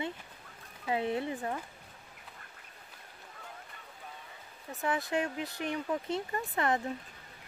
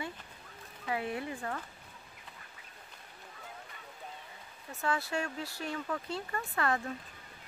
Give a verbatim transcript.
Pra eles, ó. Eu só achei o bichinho um pouquinho cansado.